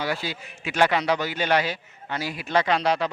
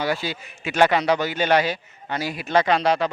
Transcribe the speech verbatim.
मगाशी तिथला कांदा बघितलेला आहे आणि हिटला कांदा आता